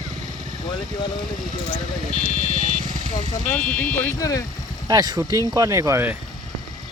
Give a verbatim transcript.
Quality ভালো হলে video viral হয়ে যাবে। শূটিং করিস না রে? হ্যাঁ, শুটিং কনে করে।